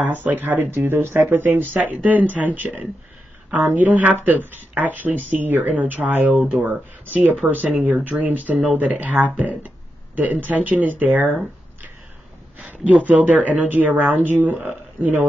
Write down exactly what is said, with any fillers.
ask like how to do those type of things, set the intention. Um, you don't have to actually see your inner child or see a person in your dreams to know that it happened. The intention is there. You'll feel their energy around you. Uh, you know,